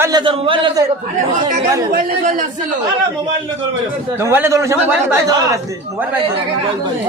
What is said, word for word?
mobile mobile mobile